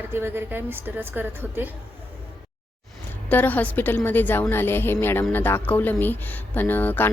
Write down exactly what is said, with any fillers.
आरती वगैरे काय मिस्टरच करत होते. तर हॉस्पिटलमध्ये जाऊन आले आहे. मॅडमना दाखवलं मी, पण कान